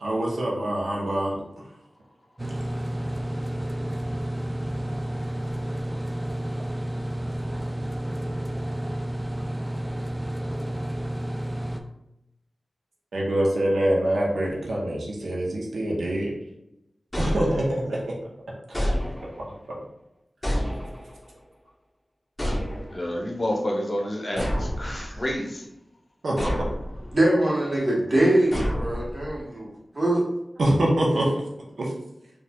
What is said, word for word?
Oh, what's up? Uh, I'm Bob. That girl said that, and I read the comment. She said, "Is he still dead?" Uh, these motherfuckers on this app is crazy. They want a nigga dead, bro. They don't give a fuck.